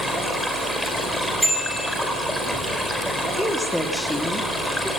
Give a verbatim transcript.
"Here," said she,